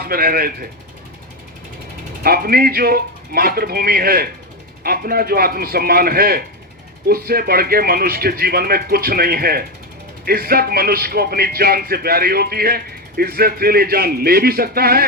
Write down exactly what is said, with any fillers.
में रह रहे थे। अपनी जो मातृभूमि है, अपना जो आत्मसम्मान है, उससे बढ़ के मनुष्य के जीवन में कुछ नहीं है। इज्जत मनुष्य को अपनी जान से प्यारी होती है। इज्जत के लिए जान ले भी सकता है